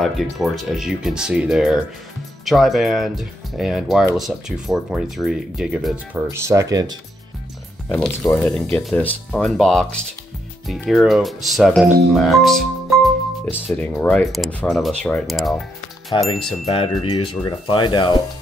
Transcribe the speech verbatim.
five gig ports, as you can see there, tri-band and wireless up to four point three gigabits per second. And let's go ahead and get this unboxed. The Eero seven Max is sitting right in front of us right now, having some bad reviews. We're gonna find out